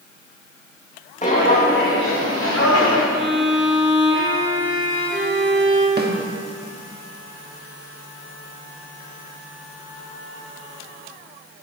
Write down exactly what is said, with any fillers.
(no speech)